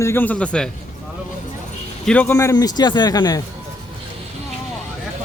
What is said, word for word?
কেমন চলতেছে? কি রকমের মিষ্টি আছে এখানে?